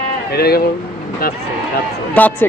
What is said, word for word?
এটা কেমন যাচ্ছে যাচ্ছে